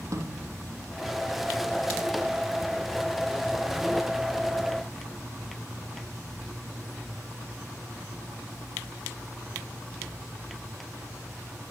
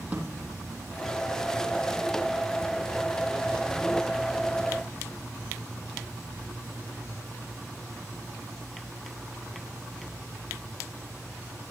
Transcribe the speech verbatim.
(no speech)